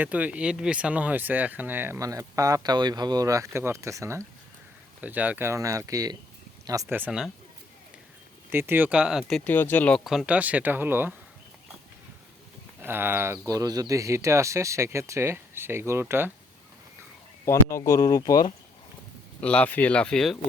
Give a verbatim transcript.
যেহেতু ইট বিছানো হয়েছে এখানে মানে পাটা ওইভাবেও রাখতে পারতেছে না, তো যার কারণে আর কি আসতেছে না। তৃতীয় তৃতীয় যে লক্ষণটা সেটা হলো গরু যদি হিটে আসে সেক্ষেত্রে সেই গরুটা অন্য গরুর উপর লাফিয়ে লাফিয়ে